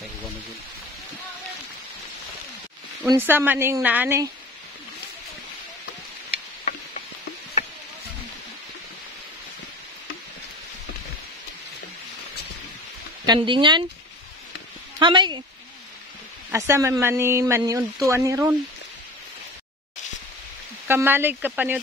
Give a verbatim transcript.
Unsa maning naani? Kandingan? Hamay asa man mani maniudtuan ni ron. Kamalig ka paniud